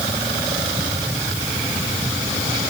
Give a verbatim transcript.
(no speech)